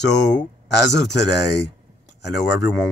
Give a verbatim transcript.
So, as of today, I know everyone